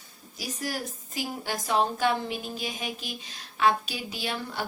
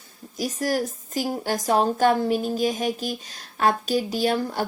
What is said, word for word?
इस sing song का meaning ये है कि आपके डीएम